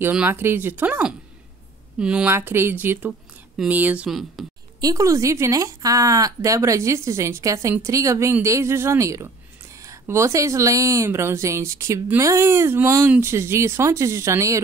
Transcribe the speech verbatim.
Eu não acredito, não. Não acredito mesmo. Inclusive, né, a Débora disse, gente, que essa intriga vem desde janeiro. Vocês lembram, gente, que mesmo antes disso, antes de janeiro,